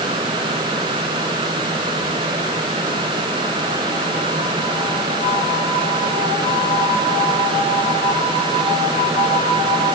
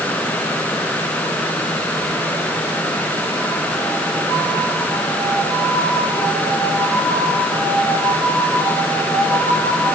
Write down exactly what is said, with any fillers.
(no speech)